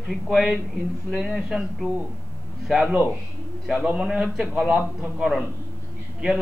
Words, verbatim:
প্রিকয়েল inflation two shallow shallow মনে হচ্ছে গলাধকরণ